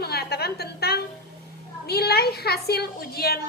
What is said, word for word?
mengatakan tentang nilai hasil ujian